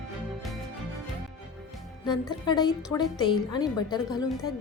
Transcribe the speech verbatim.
नंतर कढईत थोडे तेल आणि बटर घालून त्यात